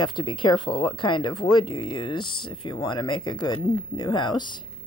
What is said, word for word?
have to be careful what kind of wood you use if you want to make a good new house.